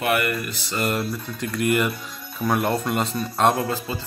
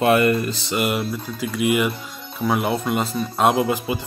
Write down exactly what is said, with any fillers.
Spotify ist äh, mit integriert, kann man laufen lassen, aber bei Spotify